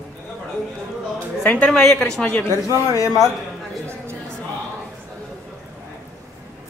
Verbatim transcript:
Centre में आइए करिश्मा जी। अभी करिश्मा में ये माल